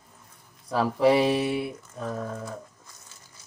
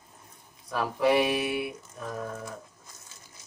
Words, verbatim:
sampai uh,